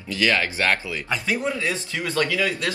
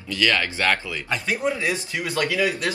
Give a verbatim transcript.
Yeah, exactly. I think what it is, too, is like, you know, there's